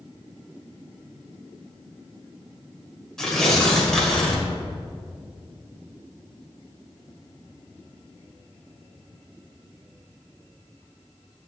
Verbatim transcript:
(no speech)